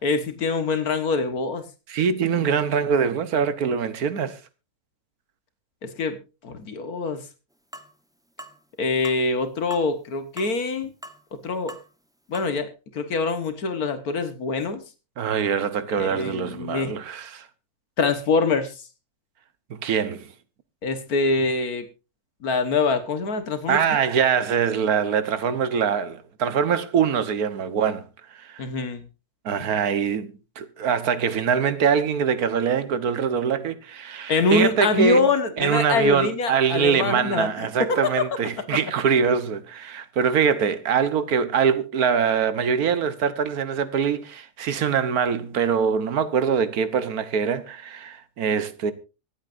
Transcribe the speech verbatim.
Eh, sí tiene un buen rango de voz. Sí, tiene un gran rango de voz, ahora que lo mencionas. Es que, por Dios. Eh, otro, creo que. Otro. Bueno, ya, creo que hablamos mucho de los actores buenos. Ay, ahora toca hablar de los Eh, malos. Transformers. ¿Quién? Este. La nueva, ¿cómo se llama? Transformers. Ah, ya, sé, es la, la Transformers, la, la Transformers uno se llama, One. Ujú. Ajá, y t- hasta que finalmente alguien de casualidad encontró el redoblaje. En un Fíjate que avión, en en un una avión aerolínea alguien le manda, alemana. exactamente, qué curioso. Pero fíjate, algo que algo, la mayoría de los Star Talents en esa peli sí suenan mal, pero no me acuerdo de qué personaje era. Este.